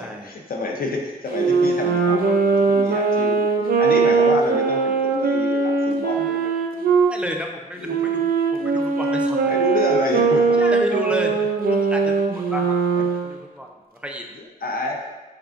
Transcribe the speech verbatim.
ใช่สมัยที่สมัยที่พี่ทำข่าวมีอาชีพอันนี้หมายความว่าเราจะต้องเป็นคนที่รักฟุตบอลเลยไหมไม่เลยนะผมไม่ดูไม่ดูผมไม่ดูฟุตบอลเป็นสมัยไม่รู้เรื่องอะไรใช่ไม่ดูเลยอาจจะดูฟุตบอลบ้างไม่ดูฟุตบอลไม่ค่อยอินอ่า